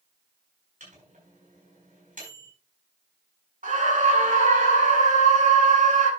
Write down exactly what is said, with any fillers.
(no speech)